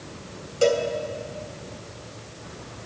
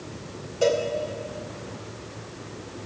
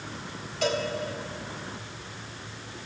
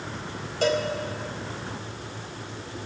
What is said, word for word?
(no speech)